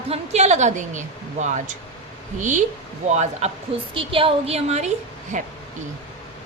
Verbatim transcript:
हम क्या लगा देंगे, वाज, ही वाज। अब खुश की क्या होगी हमारी, हैप्पी।